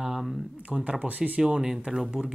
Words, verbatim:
um, contraposizione entre lo burguesismo